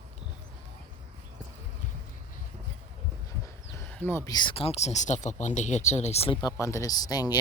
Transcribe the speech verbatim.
I know it be skunks and stuff up under here too. They sleep up under this thing. Yeah.